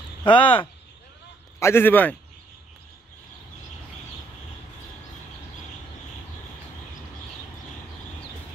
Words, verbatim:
হ্যাঁ আইতেছি ভাই।